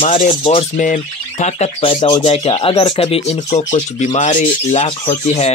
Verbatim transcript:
हमारे बॉड्स में ताकत पैदा हो जाएगा। अगर कभी इनको कुछ बीमारी लाक होती है